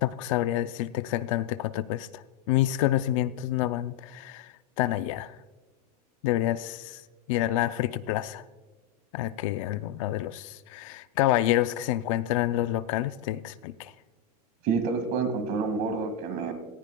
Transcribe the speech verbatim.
Tampoco sabría decirte exactamente cuánto cuesta. Mis conocimientos no van tan allá. Deberías ir a la Friki Plaza, a que alguno de los caballeros que se encuentran en los locales te explique. Sí, tal vez puedo encontrar un gordo que me